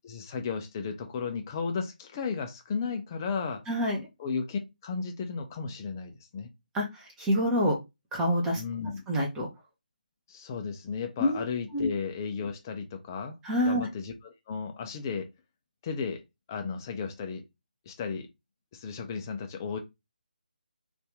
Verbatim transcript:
作業してるところに顔を出す機会が少ないから、はい。こう余計感じてるのかもしれないですね。あ、日頃、顔を出すのがうん。少ないと。そうですね、やっうん、ぱ歩いてうん。営業したりとか、頑張っはい。て自分の足で、手であの作業したりしたりする職人さんたち多い